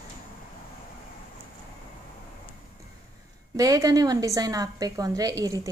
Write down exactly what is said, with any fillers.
ಬೇಗನೆ ಒಂದು ಡಿಸೈನ್ ಹಾಕಬೇಕು ಅಂದರೆ ಈ ರೀತಿ